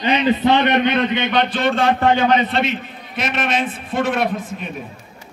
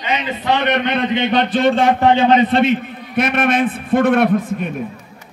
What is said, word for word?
And सागर मेहरा जी का एक बार जोरदार ताली हमारे सभी कैमरामैन फोटोग्राफर्स के लिए।